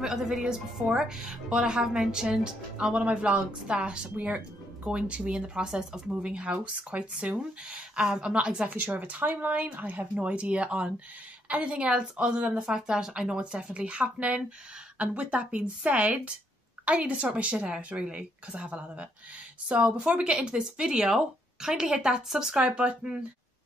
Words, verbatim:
my other videos before, but I have mentioned on one of my vlogs that we are going to be in the process of moving house quite soon. um, I'm not exactly sure of a timeline. I have no idea on anything else other than the fact that I know it's definitely happening, and with that being said, I need to sort my shit out really, because I have a lot of it. So before we get into this video, kindly hit that subscribe button,